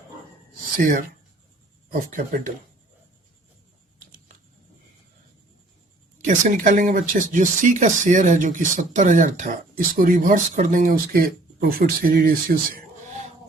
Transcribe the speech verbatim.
share of capital। कैसे निकालेंगे बच्चे? जो सी का शेयर है जो कि सत्तर हजार था, इसको रिवर्स कर देंगे उसके प्रॉफिट शेयरिंग रेशियो से,